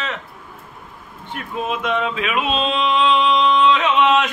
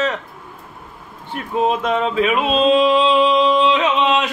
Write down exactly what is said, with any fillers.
શિકોદર ભેળું